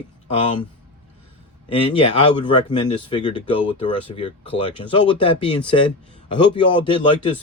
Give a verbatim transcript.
Um, and yeah, I would recommend this figure to go with the rest of your collections. So with that being said, I hope you all did like this